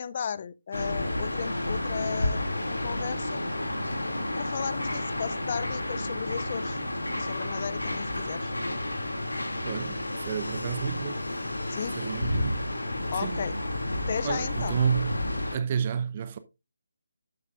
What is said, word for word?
agendar uh, outra, outra, outra conversa para falarmos disso. Posso dar dicas sobre os Açores e sobre a Madeira também, se quiseres. Olha, isso era por acaso muito bom. Sim? Isso era muito bom. Ok. Sim. Até já. Olha, então. então. Até já, já falamos.